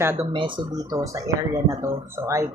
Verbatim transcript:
masyadong messy dito sa area na to. So I